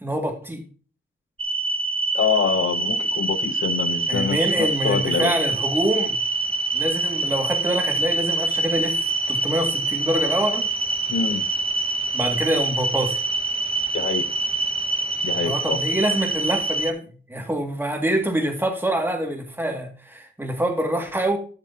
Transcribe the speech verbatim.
ان هو بطيء. اه ممكن يكون بطيء سنة، مش ده ان نفس ينقل نفس من سرعة الدفاع اللاعب. للهجوم لازم، لو خدت بالك هتلاقي لازم قفشه كده يلف ثلاثمية وستين درجه الاول، امم بعد كده يقوم باصي. دي حقيقة، دي اه حقيقة طب صح. ايه لازمه اللفه دي يا ابني؟ وبعدين انتوا بيلفها بسرعه، لا ده بيلفها بيلفها بالراحه قوي.